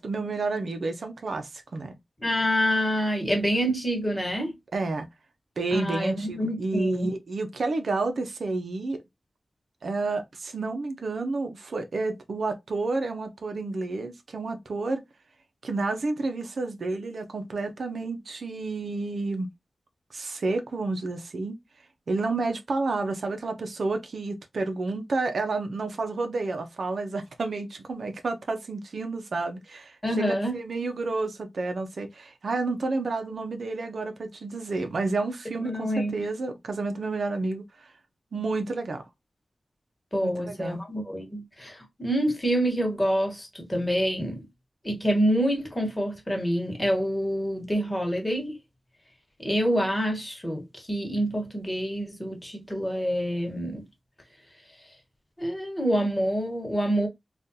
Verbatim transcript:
do Meu Melhor Amigo. Esse é um clássico, né? Ah, é bem antigo, né? É, bem, bem Ah, é muito antigo. bonitinho. E, e o que é legal desse aí, se não me engano, foi, é, o ator é um ator inglês, que é um ator que nas entrevistas dele ele é completamente seco, vamos dizer assim. Ele não mede palavras, sabe aquela pessoa que tu pergunta, ela não faz rodeio, ela fala exatamente como é que ela tá sentindo, sabe? Chega a Aham. ser meio grosso até, não sei. Ah, eu não tô lembrado o nome dele agora pra te dizer, mas é um Eu filme com não lembro. certeza, O Casamento do Meu Melhor Amigo, muito legal, muito Pô, essa é legal. uma boa, hein? Um filme que eu gosto também e que é muito conforto pra mim é o The Holiday. Eu acho que em português o título é O Amor, o Amor.